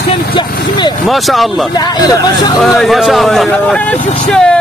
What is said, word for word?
ما شاء الله. ما شاء الله. ما شاء الله.